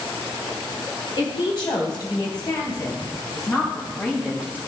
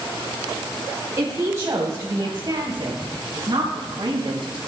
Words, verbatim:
If he chose to be expansive, not craven,